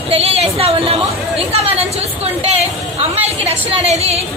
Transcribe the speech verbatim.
తెలియజేస్తా ఉన్నాము. ఇంకా మనం చూసుకుంటే అమ్మాయికి రక్షణ అనేది